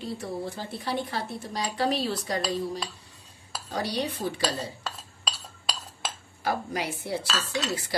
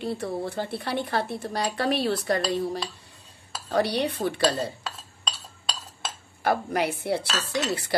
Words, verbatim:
तो वो थोड़ा तीखा नहीं खाती, तो मैं कम ही यूज कर रही हूँ मैं। और ये फूड कलर, अब मैं इसे अच्छे से मिक्स कर